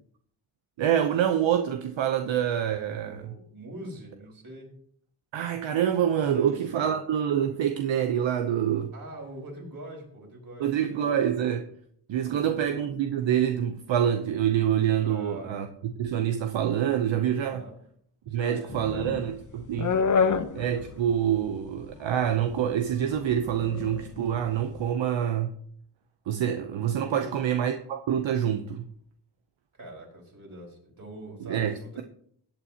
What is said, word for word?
É, o não, o outro que fala da. Muse? Não sei. Ai, caramba, mano. O que fala do Fake Nery lá do Ah, o Rodrigo Góes, pô, Rodrigo Góes. Rodrigo Góes, é. De vez em quando eu pego uns vídeos dele do- falando, ele olhando Ah, a nutricionista falando, já viu já? aham. Os Já, médicos já. falando, tipo assim. É, tipo, ah, não, co- esses dias eu vi ele falando de um que, tipo, ah, não coma, você, você não pode comer mais uma fruta junto. Caraca, não sabia dessa. Então, o salada de É, fruta.